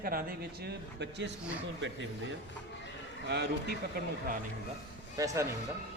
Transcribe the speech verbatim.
ਘਰਾਂ ਦੇ ਵਿੱਚ ਬੱਚੇ ਸਕੂਲ ਤੋਂ ਬੈਠੇ ਹੁੰਦੇ ਆ, ਰੋਟੀ ਪੱਕਣ ਨੂੰ ਥਾਂ ਨਹੀਂ ਹੁੰਦਾ, ਪੈਸਾ ਨਹੀਂ ਹੁੰਦਾ।